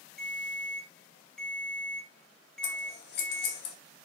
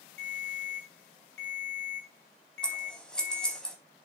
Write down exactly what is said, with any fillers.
(no speech)